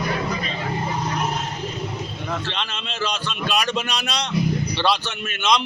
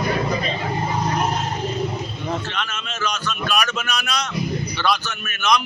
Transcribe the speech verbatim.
क्या नाम है, राशन कार्ड बनाना, राशन में नाम